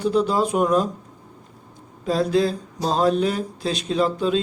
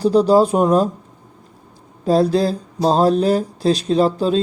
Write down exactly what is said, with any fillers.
Daha sonra belde, mahalle teşkilatları